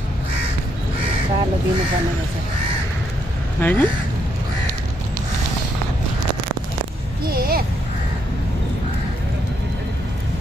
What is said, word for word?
कालो दिनुपर्ने रहेछ हैन के